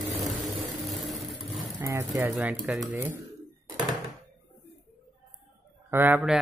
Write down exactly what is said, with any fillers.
અહીંયાથી આ જોઈન્ટ કરી દઈએ. હવે આપણે